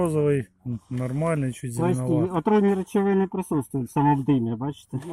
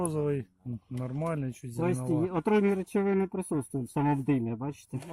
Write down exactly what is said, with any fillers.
Розовий, нормальний, чуть зеленоватий. Отруйні речовини присутствують в самому димі, бачите?